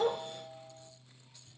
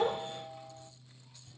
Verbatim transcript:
(no speech)